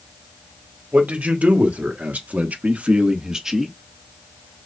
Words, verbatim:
"What did you do with her?" asked Fletchby, feeling his cheek.